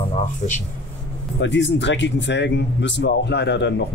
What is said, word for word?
Nachwischen. Bei diesen dreckigen Felgen müssen wir auch leider dann noch